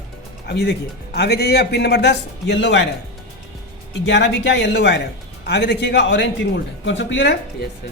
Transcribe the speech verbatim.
अब ये देखिए आगे जाइएगा, पिन नंबर दस येलो वायर है, ग्यारह भी क्या येलो वायर है। आगे देखिएगा ऑरेंज तीन वोल्ट है। कॉन्सेप्ट क्लियर है? Yes sir.